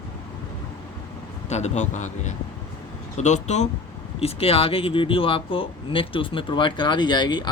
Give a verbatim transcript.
तद्भव कहा गया। तो दोस्तों इसके आगे की वीडियो आपको नेक्स्ट उसमें प्रोवाइड करा दी जाएगी।